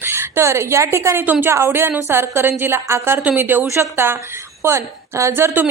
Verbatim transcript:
तर या ठिकाणी तुमच्या आवडीनुसार करंजीला आकार तुम्ही देऊ शकता. पण जर तुम्ही